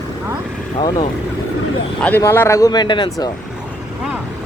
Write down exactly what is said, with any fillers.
అవును, అది మళ్ళీ రఘు మెయింటెనెన్స్.